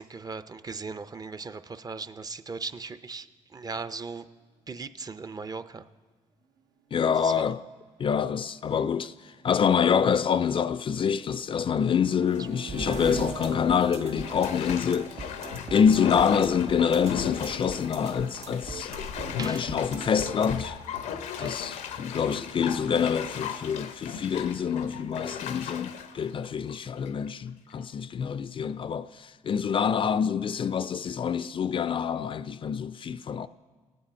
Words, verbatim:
gehört und gesehen, auch in irgendwelchen Reportagen, dass die Deutschen nicht wirklich, ja, so beliebt sind in Mallorca. Deswegen, Ja, ja, das, aber gut. Erstmal Mallorca ist auch eine Sache für sich. Das ist erstmal eine Insel. Ich, ich habe ja jetzt auf Gran Canaria gelebt, auch eine Insel. Insulaner sind generell ein bisschen verschlossener als, als Menschen auf dem Festland. Das, glaube ich, gilt so generell für, für, für viele Inseln oder für die meisten Inseln. Gilt natürlich nicht für alle Menschen, kannst du nicht generalisieren. Aber Insulaner haben so ein bisschen was, dass sie es auch nicht so gerne haben, eigentlich, wenn so viel von